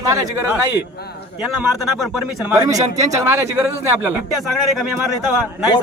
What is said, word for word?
मागायची गरज नाही, त्यांना मारताना आपण परमिशन परमिशन त्यांच्या मागायची गरजच नाही आपल्याला. बिबट्या सांगणार आहे का मी मारले तेव्हा नाही.